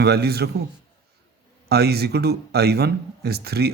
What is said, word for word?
values रखो, I is equal to I one is three